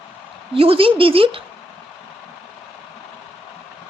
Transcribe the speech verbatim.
using digit